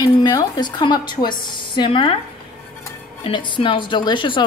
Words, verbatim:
And milk has come up to a simmer and it smells delicious.